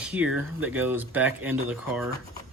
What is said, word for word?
here that goes back into the car